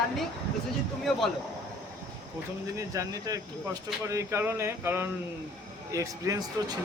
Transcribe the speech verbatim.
Journey তো সুজিত তুমিও বলো। প্রথম দিনের জার্নিটা একটু কষ্টকর এই কারণে, কারণ এক্সপিরিয়েন্স তো ছিল